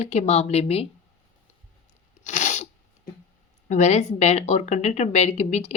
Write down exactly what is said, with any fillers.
के मामले में वैलेंस बैंड और कंडक्टर बैंड के बीच